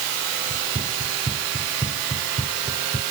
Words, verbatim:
(no speech)